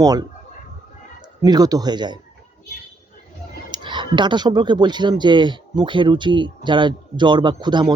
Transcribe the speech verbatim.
মল নির্গত হয়ে যায়। ডাঁটা সম্পর্কে বলছিলাম যে মুখে রুচি, যারা জ্বর বা ক্ষুধা